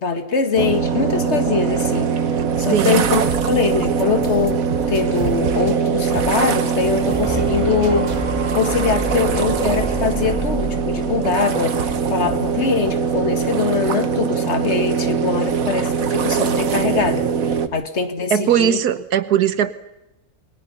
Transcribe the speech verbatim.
vale presente, muitas coisinhas assim. Só que daí, Sim. como eu falei, né? Como eu tô tendo outros trabalhos, daí eu tô conseguindo conciliar, porque eu, eu era que fazia tudo, tipo, divulgava, falava com o cliente, com o fornecedor, né, tudo, sabe? Aí, tipo, uma hora que parece que a pessoa tá sobrecarregada. Aí tu tem que É por decidir. isso, é por isso que é